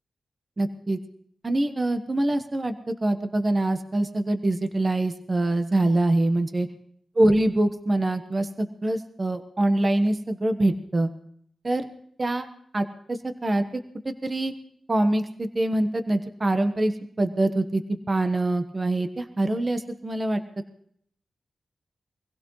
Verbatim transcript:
नक्कीच. आणि अ, तुम्हाला असं वाटतं का, आता बघा ना, आजकाल सगळं डिजिटलाइज अ, झालं आहे. म्हणजे स्टोरी बुक्स म्हणा किंवा सगळंच अ, ऑनलाईनच सगळं भेटतं. तर त्या आत्ताच्या काळात ते कुठेतरी कॉमिक्सचे ते म्हणतात ना, जी पारंपरिक जी पद्धत होती, ती पानं किंवा हे ते हरवले असं तुम्हाला वाटतं का?